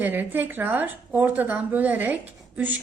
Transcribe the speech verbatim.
Tekrar ortadan bölerek üçgen